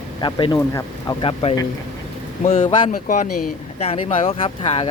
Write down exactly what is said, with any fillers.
กลับไปนู่นครับเอากลับไปมือบ้านมือก้อนนี่จ้างนิดหน่อยก็ครับถ่า